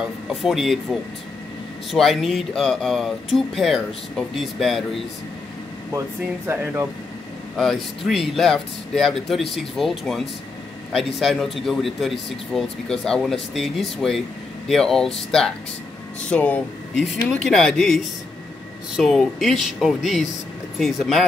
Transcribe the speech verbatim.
a forty-eight volt. So I need uh, uh, two pairs of these batteries, but since I end up uh, it's three left, they have the thirty-six volt ones. I decided not to go with the thirty-six volts because I want to stay this way. They're all stacks. So if you're looking at this, so each of these things are